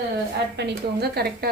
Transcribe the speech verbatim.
Add பண்ணிக்கோங்க. கரெக்டாக